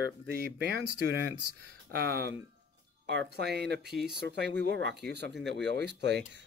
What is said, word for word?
The band students um, are playing a piece, we're playing We Will Rock You, something that we always play,